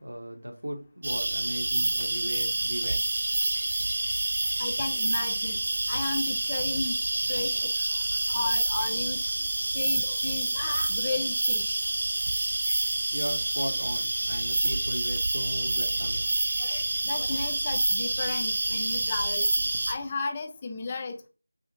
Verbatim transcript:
Uh, the food was amazing everywhere we went. I can imagine. I am picturing fresh uh, olives, sweet cheese, grilled fish. You're spot on, and the people were so welcoming. That makes such different when you travel. I had a similar experience